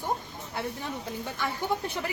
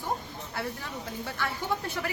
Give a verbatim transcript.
আবেদনা Rupali, but I hope আপনার সবাই